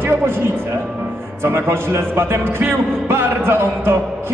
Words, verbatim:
oboźnicę, co na koźle z batem tkwił, bardzo on to